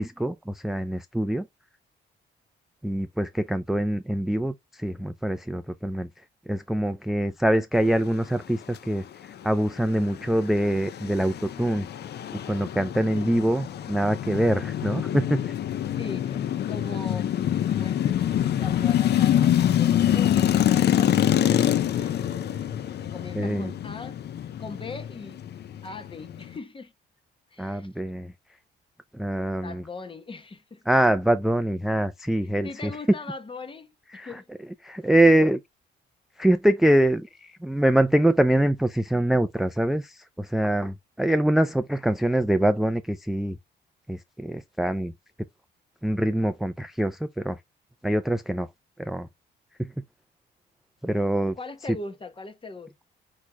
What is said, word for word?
disco, o sea, en estudio, y pues que cantó en, en vivo, sí, muy parecido totalmente. Es como que sabes que hay algunos artistas que abusan de mucho de, del autotune y cuando cantan en vivo, nada que ver, ¿no? Sí, como comienza Eh, con A, con B y A de A, B, Bad am, Bunny. ah, Bad Bunny, ah, sí, él ¿Sí te sí. gusta Bad Bunny? Eh, Fíjate que me mantengo también en posición neutra, ¿sabes? O sea, hay algunas otras canciones de Bad Bunny que sí, este, están de un ritmo contagioso, pero hay otras que no. Pero, pero ¿Cuáles te sí, gusta? ¿Cuáles te gustan?